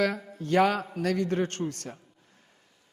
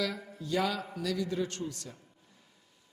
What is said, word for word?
я не відречуся.